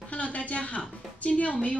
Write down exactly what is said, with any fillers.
Hello， 大家好，今天我们用